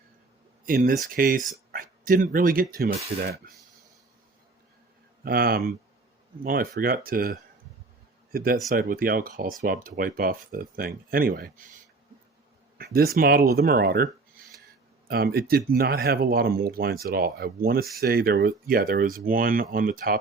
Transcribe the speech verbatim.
In this case, I didn't really get too much of that. Um, well, I forgot to hit that side with the alcohol swab to wipe off the thing. Anyway, this model of the Marauder, um, it did not have a lot of mold lines at all. I want to say there was, yeah, there was one on the top